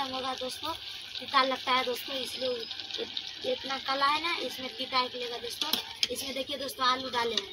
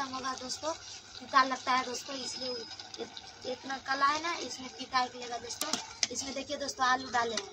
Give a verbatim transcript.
होगा दोस्तों, तीता लगता है दोस्तों, इसलिए इतना कला है ना, इसमें तीता निकलेगा दोस्तों। इसमें देखिए दोस्तों आलू डाले हैं,